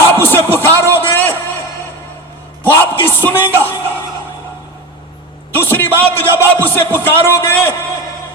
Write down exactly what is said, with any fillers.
आप उसे पुकारोगे वो आपकी सुनेगा। दूसरी बात, जब आप उसे पुकारोगे